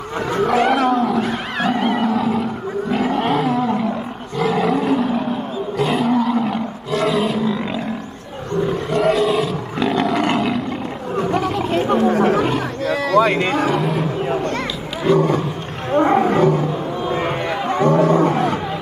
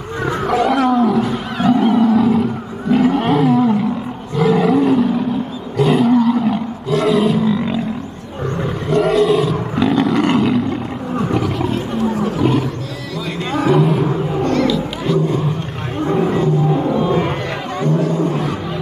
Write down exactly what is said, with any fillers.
怖いね。